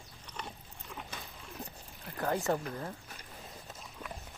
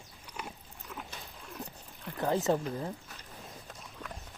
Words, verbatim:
காய் சாப்பிடுது.